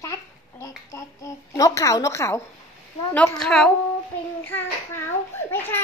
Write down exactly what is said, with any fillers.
นกเขานกเขานกเขาเป็นข้าวเขาไม่ใช่